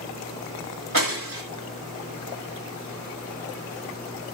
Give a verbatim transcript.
(no speech)